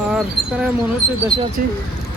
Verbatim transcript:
আর এখানে মনে হচ্ছে দেশে আছি।